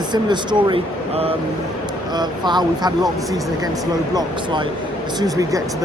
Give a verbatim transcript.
A similar story um, uh, for how we've had a lot of the season against low blocks. Like as soon as we get to the